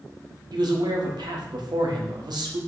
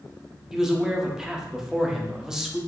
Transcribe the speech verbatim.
He was aware of a path before him, of a sweet